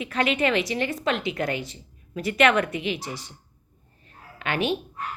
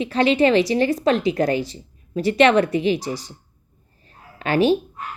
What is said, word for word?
ती खाली ठेवायची आणि लगेच पलटी करायची, म्हणजे त्यावरती घ्यायची अशी. आणि